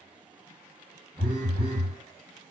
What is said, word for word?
(no speech)